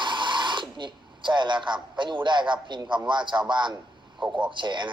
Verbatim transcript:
คลิปนี้ใช่แล้วครับไปดูได้ครับพิมพ์คำว่าชาวบ้านกกอกแฉนะ